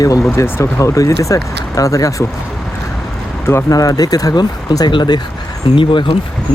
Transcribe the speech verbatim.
বলবো যে stock out হয়ে যেতেছে, তাড়াতাড়ি আসো। তো আপনারা দেখতে থাকুন কোন সাইকেলটা নিব এখন।